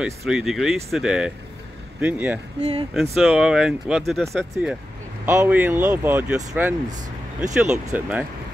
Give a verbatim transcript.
It's three degrees today, didn't you? Yeah. And so I went, what did I say to you? Are we in love or just friends? And she looked at me.